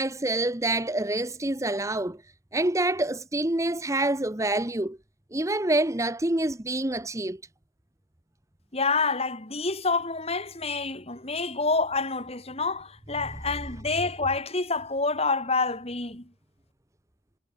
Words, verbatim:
Myself that rest is allowed and that stillness has value even when nothing is being achieved. Yeah, like these soft movements may may go unnoticed, you know, la- and they quietly support our well-being.